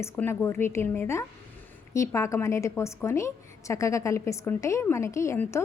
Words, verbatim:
వేసుకున్న గోరువీటిల మీద ఈ పాకం అనేది పోసుకొని చక్కగా కలిపేసుకుంటే మనకి ఎంతో